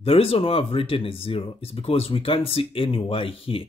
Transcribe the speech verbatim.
The reason why I've written a zero is because we can't see any y here.